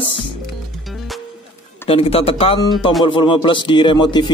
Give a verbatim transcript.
dan kita tekan tombol volume plus di remote T V